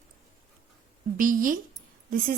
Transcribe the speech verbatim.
B E, this is